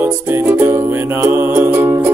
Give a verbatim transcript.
What's been going on?